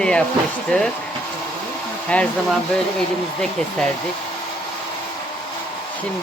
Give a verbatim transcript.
yapmıştık. Her zaman böyle elimizde keserdik. Şimdi